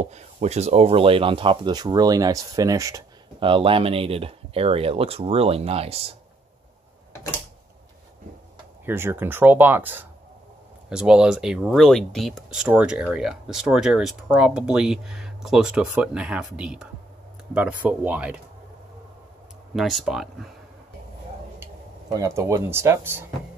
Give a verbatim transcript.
which is overlaid on top of this really nice finished uh, laminated area. It looks really nice. Here's your control box, as well as a really deep storage area. The storage area is probably close to a foot and a half deep, about a foot wide. Nice spot. Going up the wooden steps,